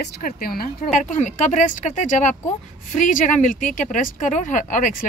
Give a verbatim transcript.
rest करते हो ना, थोड़ा को हम कब रेस्ट करते हैं, जब आपको फ्री जगह मिलती है कि आप रेस्ट करो और एक्सरसाइज